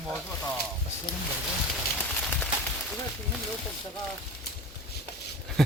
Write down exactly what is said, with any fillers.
मौजूद था बस